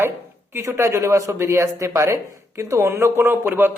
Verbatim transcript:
কিছুটা জলীয়বাষ্প বেরিয়ে আসতে পারে, কিন্তু অন্য কোনো পরিবর্তন